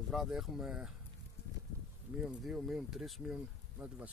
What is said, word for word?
Το βράδυ έχουμε μείον δύο, μείον τρία, μείον να τη βασίλεια.